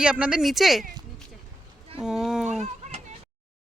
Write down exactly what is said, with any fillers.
আপনাদের নিচে ও